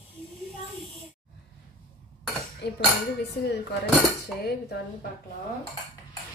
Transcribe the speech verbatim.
இப்போ வந்து விசில் குறைஞ்சிச்சு. இப்போ வந்து பார்க்கலாம்.